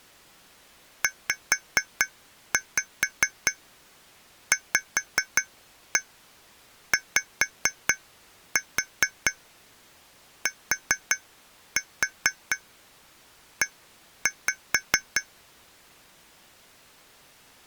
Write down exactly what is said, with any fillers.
(no speech)